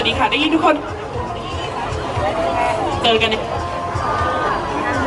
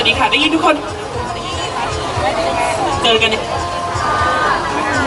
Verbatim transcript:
สวัสดีค่ะได้ยินทุกคนเจอกัน